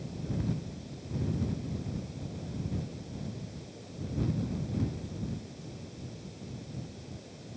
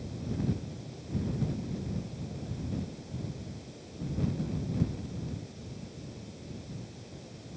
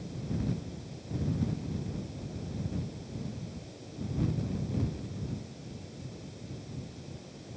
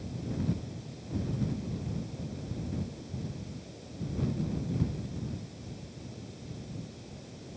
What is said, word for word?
(no speech)